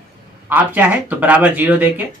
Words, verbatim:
आप चाहे तो बराबर जीरो देके